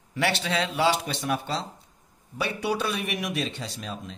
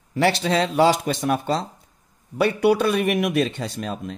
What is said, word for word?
next है last question आपका, भाई टोटल रेवेन्यू दे रखा है इसमें आपने,